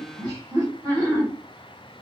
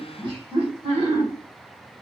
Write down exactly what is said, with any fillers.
(no speech)